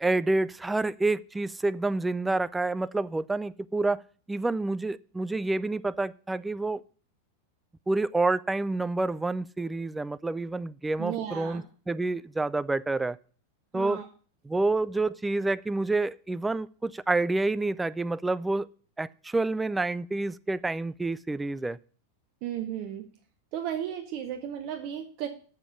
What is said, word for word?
Edits हर एक चीज़ से एकदम ज़िंदा रखा है। मतलब होता नहीं कि पूरा इवन मुझे मुझे ये भी नहीं पता था कि वो पूरी all time number one series है, मतलब इवन गेम ऑफ थ्रोन्स या से भी ज़्यादा बेटर है। तो हाँ, वो जो चीज़ है कि मुझे इवन कुछ आइडिया ही नहीं था कि मतलब वो एक्चुअल में नाइंटीज़ के टाइम की सीरीज़ है। हुँ, हुँ। तो वही एक चीज़ है कि मतलब ये क